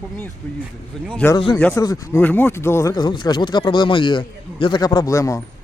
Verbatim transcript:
По місту їздить, за нього... Я розумію, я це розумію. Ну ви ж можете до Лазаренка сказати, що така проблема є, є така проблема.